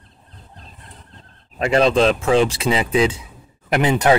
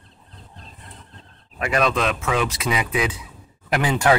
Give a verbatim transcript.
I got all the probes connected. I'm in target.